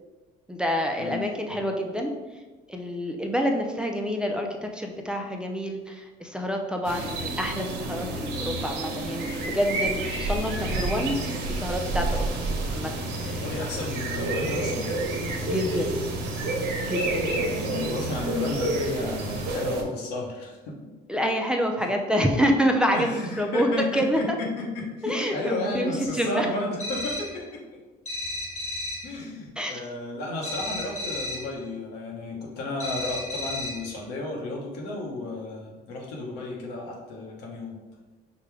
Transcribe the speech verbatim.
ده إمم. الأماكن حلوة جدًا، ال البلد نفسها جميلة الarchitecture بتاعها جميل، السهرات طبعًا من أحلى السهرات اللي في أوروبا عامةً، هي بجد بتصنَّف number one في السهرات بتاعة أوروبا عامةً. وهي أحسن من هولندا أصلًا؟ جدًا، جدًا. أنا باسمع إن هولندا الدنيا مش حلوة أوي في السهر. لأ هي حلوة في حاجات تا في حاجات بيشربوها كده أيوه يعني بس بيمشي السهر الشمام. برضه آآ لأ أنا الصراحة أنا رُحت دبي، أنا يعني كنت أنا ر طبعًا السعودية والرياض وكده، ورُحت دبي كده قعدت كام يوم.